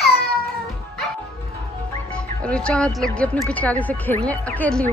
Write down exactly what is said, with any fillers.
ऋचा हाथ लग गई अपनी पिचकारी से खेलने अकेली।